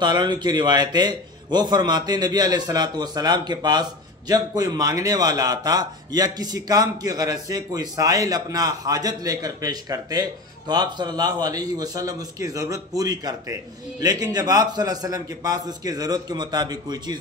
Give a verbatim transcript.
ताला अन्हु की रिवायत है, वो फरमाते नबी अलैहिस्सलातु वस्सलाम के पास जब कोई मांगने वाला आता या किसी काम की गरज से कोई साइल अपना हाजत लेकर पेश करते तो आप सल्लल्लाहु अलैहि वसल्लम उसकी ज़रूरत पूरी करते। लेकिन जब आप सल्लल्लाहु अलैहि वसल्लम के पास उसकी ज़रूरत के मुताबिक कोई चीज़